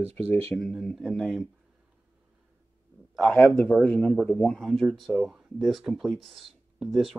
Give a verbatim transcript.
his position and, and name. I have the version number to one hundred, so this completes this